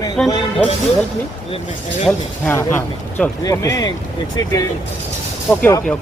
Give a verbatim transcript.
Help me, help me. Help me. हाँ हाँ चल. Okay. Okay okay okay.